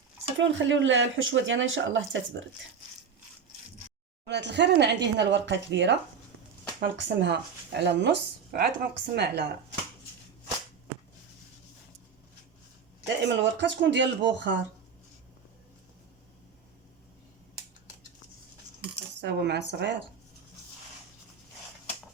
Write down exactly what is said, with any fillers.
صافي ونخليو الحشوه ديالنا ان شاء الله حتى تبرد. ولاد الخير انا عندي هنا الورقه كبيره غنقسمها على النص وعاد غنقسمها على دائما الورقه تكون ديال البخار متساويه مع صغير.